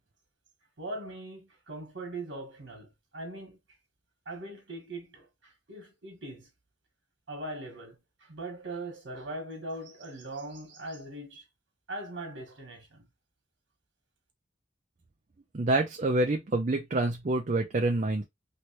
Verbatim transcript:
For me, comfort is optional. I mean, I will take it if it is available, but uh, survive without a long as rich as my destination. That's a very public transport veteran mind.